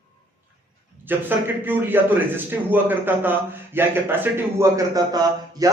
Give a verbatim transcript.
जब सर्किट क्यों लिया तो रेजिस्टिव हुआ करता था या कैपेसिटिव हुआ करता था या